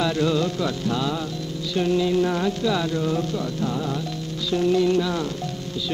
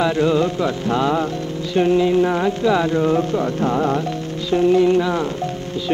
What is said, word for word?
কারো কথা শুনি না, কারো কথা শুনি না।